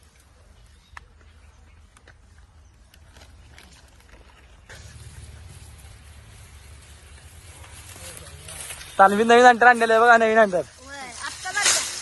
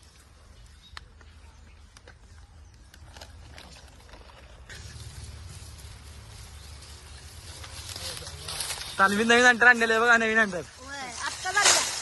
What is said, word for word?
तालमीत नवीन अंटर आणलेलं आहे बघा, नवीन अंटर.